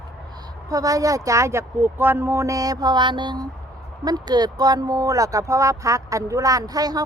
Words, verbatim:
เพราะว่าย่าจ๋าอยากปลูกก้อนโมแน่เพราะว่านึงมันเกิดก้อนโมแล้วก็เพราะว่าพักอันยุรานไทยเฮา